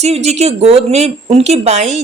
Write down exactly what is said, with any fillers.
शिव जी के गोद में उनकी बाई